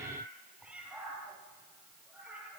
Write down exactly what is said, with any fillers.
(no speech)